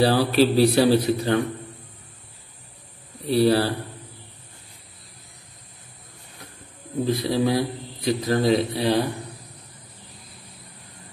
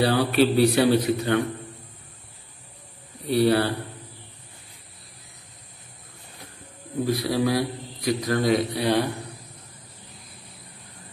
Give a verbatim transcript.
गाँव के विषय में चित्रण या विषय में चित्रण या